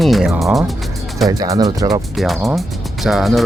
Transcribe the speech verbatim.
이에요. 자, 이제 안으로 들어가 볼게요. 자, 안으로